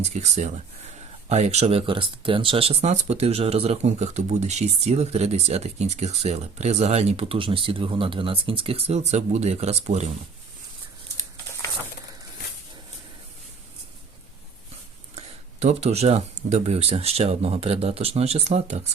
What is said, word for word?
сили. А якщо використати ен ше шістнадцять по тих вже розрахунках, то буде шість цілих три десятих кінських сили. При загальній потужності двигуна дванадцять кінських сил це буде якраз порівну. Тобто вже добився ще одного придаточного числа. Так,